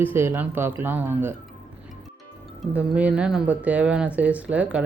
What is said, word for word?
எப்படி செய்யலான்னு பார்க்கலாம் வாங்க. இந்த மீனை நம்ம தேவையான சைஸில் கடை